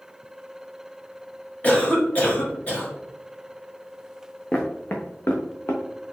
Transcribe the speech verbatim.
(no speech)